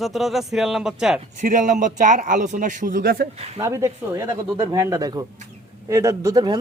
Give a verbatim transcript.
Serial number চার serial number চার আলোচনার সুযোগ আছে। নাভি দেখছো, এ দেখো দুধের ভ্যানটা দেখো, এটা দুধের ভ্যান